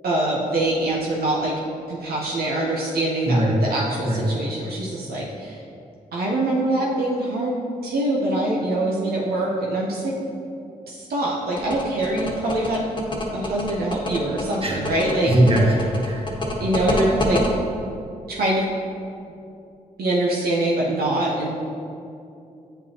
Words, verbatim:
uh, vague answer, not, like, compassionate or understanding that Right, the actual right. situation where she's just like, "I remember that being hard too, but I, you know, always made it work," and I'm just like, "Stop." Like, I don't care, you probably had a husband to help you or something, right? Like Yeah. you know, you're, like, trying to be understanding, but not, and